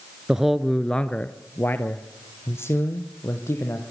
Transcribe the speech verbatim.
The hole grew longer, wider, and soon was deep enough